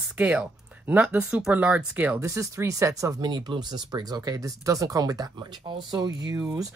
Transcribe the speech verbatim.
scale, not the super large scale. This is three sets of mini blooms and sprigs, okay? This doesn't come with that much. Also use